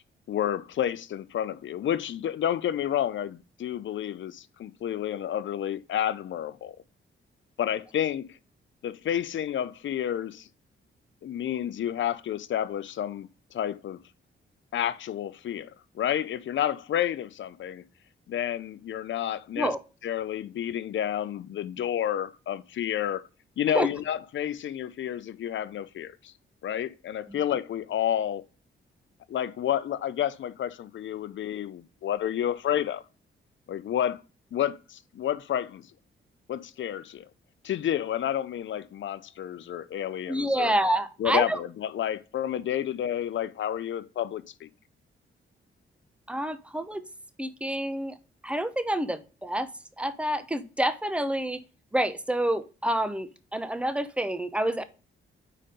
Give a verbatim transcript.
were placed in front of you, which d- don't get me wrong, I do believe is completely and utterly admirable. But I think the facing of fears means you have to establish some type of actual fear, right? If you're not afraid of something, then you're not necessarily beating down the door of fear. You know, you're not facing your fears if you have no fears, right? And I feel like we all, like what, I guess my question for you would be, what are you afraid of? Like what, what, what frightens you? What scares you to do? And I don't mean like monsters or aliens yeah, or whatever, but like from a day to day, like how are you with public speaking? Uh, public speaking, I don't think I'm the best at that, because definitely, right, so um, an- another thing, I was